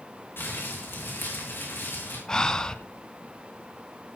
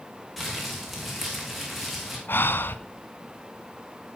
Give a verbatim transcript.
(no speech)